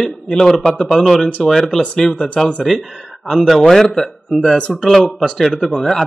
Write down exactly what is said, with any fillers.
இல்லை ஒரு பத்து பதினோரு இன்ச்சு உயரத்தில் ஸ்லீவ் தைச்சாலும் சரி, அந்த உயரத்தை இந்த சுற்றளவு ஃபஸ்ட்டு எடுத்துக்கோங்க.